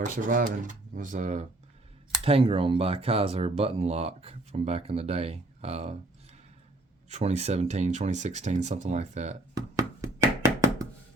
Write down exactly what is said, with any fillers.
Our surviving was a Tangram by Kaiser button lock from back in the day, uh, twenty seventeen, twenty sixteen, something like that.